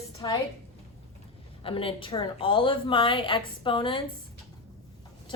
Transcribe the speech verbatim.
type. I'm going to turn all of my exponents